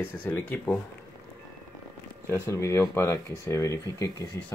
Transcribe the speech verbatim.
Este es el equipo. Se hace el video para que se verifique que sí está